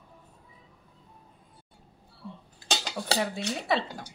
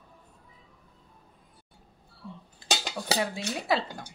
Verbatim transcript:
ఒకసారి దీన్ని కలుపుదాం.